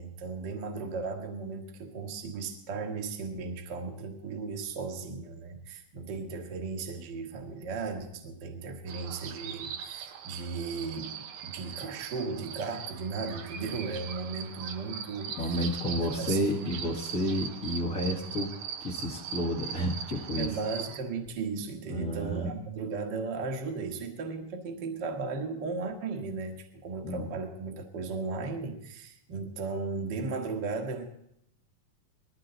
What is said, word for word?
Então, de madrugada é o momento que eu consigo estar nesse ambiente calmo, tranquilo e sozinho, né? Não tem interferência de familiares, não tem interferência de, de, de cachorro, de gato, de nada, entendeu? É um momento muito... Momento com você e você e o resto que se exploda, né? Tipo É isso. basicamente isso, entende? Então, a Ah, madrugada ela ajuda isso. E também para quem tem trabalho online, né? Tipo, como eu hum, trabalho com muita coisa online, então de madrugada